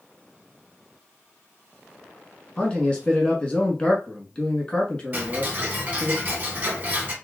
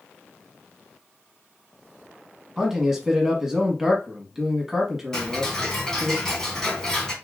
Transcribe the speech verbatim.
Hunting has fitted up his own darkroom, doing the carpentering work.